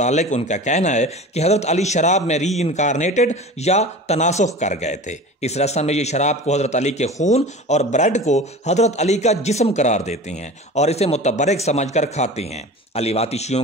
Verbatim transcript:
ताल्लुक उनका कहना है कि हज़रत अली शराब में री इनकारनेटेड या तनासुख कर गए थे। इस रस्म में ये शराब को हज़रत अली के खून और ब्लड को हज़रत अली का जिस्म करार देते हैं और इसे मुतबरक समझकर खाते हैं। अलीवाती शियों